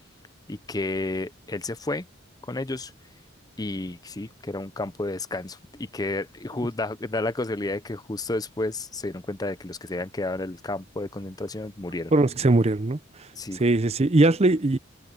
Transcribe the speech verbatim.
y que él se fue con ellos y sí, que era un campo de descanso y que ju- da, da la casualidad de que justo después se dieron cuenta de que los que se habían quedado en el campo de concentración murieron. Por los que se murieron, ¿no? Sí, Sí, sí, sí. ¿Y has leído?